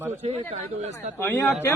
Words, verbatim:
અહીંયા